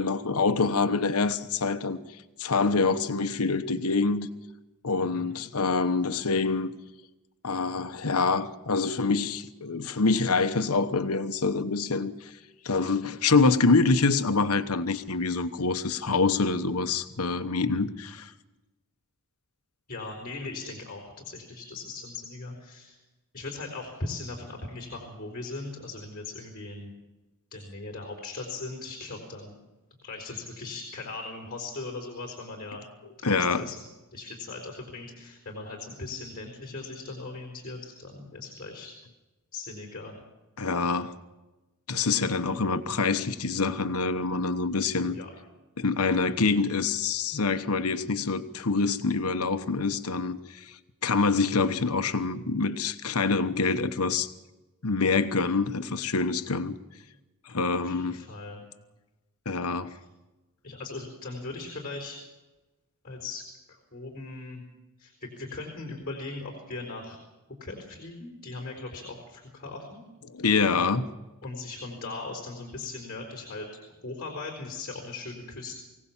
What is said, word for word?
noch ein Auto haben in der ersten Zeit, dann fahren wir auch ziemlich viel durch die Gegend. Und ähm, deswegen, äh, ja, also für mich, für mich reicht das auch, wenn wir uns da so ein bisschen dann schon was Gemütliches, aber halt dann nicht irgendwie so ein großes Haus oder sowas äh, mieten. Ja, nee, nee, ich denke auch tatsächlich, das ist dann sinniger. Ich würde es halt auch ein bisschen davon abhängig machen, wo wir sind. Also wenn wir jetzt irgendwie in der Nähe der Hauptstadt sind, ich glaube, dann reicht jetzt wirklich, keine Ahnung, ein Hostel oder sowas, weil man ja draußen Ja, ist und nicht viel Zeit dafür bringt. Wenn man halt so ein bisschen ländlicher sich dann orientiert, dann wäre es vielleicht sinniger. ja, das ist ja dann auch immer preislich die Sache, ne? Wenn man dann so ein bisschen Ja, in einer Gegend ist, sag ich mal, die jetzt nicht so Touristen überlaufen ist, dann kann man sich, glaube ich, dann auch schon mit kleinerem Geld etwas mehr gönnen, etwas Schönes gönnen. auf jeden Ähm, Fall. ja, Ich, also dann würde ich vielleicht als groben, wir, wir könnten überlegen, ob wir nach Phuket fliegen. Die haben ja, glaube ich, auch einen Flughafen. ja, Und sich von da aus dann so ein bisschen nördlich halt hocharbeiten. Das ist ja auch eine schöne Küste.